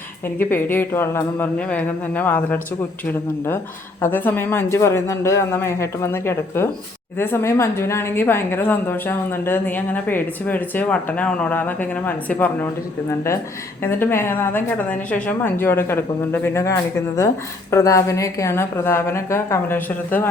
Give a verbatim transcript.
എനിക്ക് പേടിയായിട്ട് വെള്ളമെന്നും പറഞ്ഞ് വേഗം തന്നെ വാതിലടച്ച് കുറ്റിയിടുന്നുണ്ട്. അതേസമയം മഞ്ജു പറയുന്നുണ്ട്, എന്നാൽ മേഘേട്ടൻ വന്ന് കിടക്ക്. ഇതേസമയം മഞ്ജുവിനാണെങ്കിൽ ഭയങ്കര സന്തോഷമാവുന്നുണ്ട്. നീ അങ്ങനെ പേടിച്ച് പേടിച്ച് വട്ടനാവണോടാന്നൊക്കെ ഇങ്ങനെ മനസ്സിൽ പറഞ്ഞുകൊണ്ടിരിക്കുന്നുണ്ട്. എന്നിട്ട് മേഘനാഥൻ കിടന്നതിന് ശേഷം മഞ്ജുവോടെ കിടക്കുന്നുണ്ട്. പിന്നെ കാണിക്കുന്നത് പ്രതാപനെയൊക്കെയാണ്. പ്രതാപനൊക്കെ കമലേശ്വരത്ത്